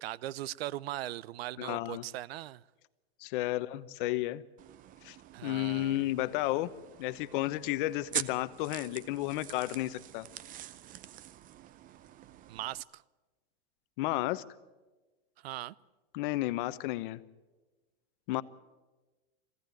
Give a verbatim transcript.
कागज उसका रुमाल, रुमाल में वो हाँ, पोंछता है ना। चलो सही है। हम्म, हाँ। बताओ, ऐसी कौन सी चीज है जिसके दांत तो हैं लेकिन वो हमें काट नहीं सकता? मास्क। मास्क? हाँ। नहीं नहीं, मास्क नहीं है।